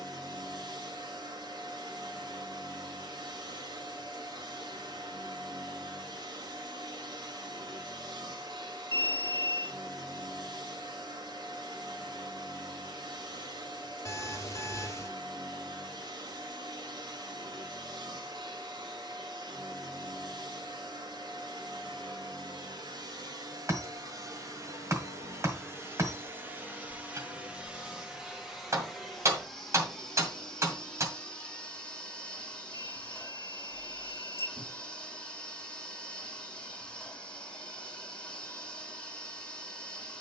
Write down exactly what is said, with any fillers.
(no speech)